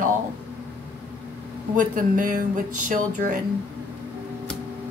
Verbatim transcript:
with the moon, with children.